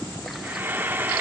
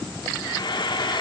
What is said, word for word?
(no speech)